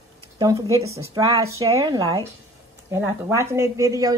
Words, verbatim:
Don't forget to subscribe, share, and like. And after watching this video,